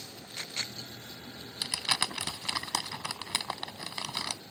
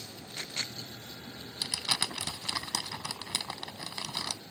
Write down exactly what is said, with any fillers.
(no speech)